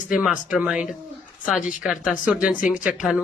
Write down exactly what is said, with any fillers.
ਦੇ ਮਾਸਟਰਮਾਈਂਡ ਸਾਜ਼ਿਸ਼ ਕਰਤਾ ਸੁਰਜਨ ਸਿੰਘ ਚੱਠਾ ਨੂੰ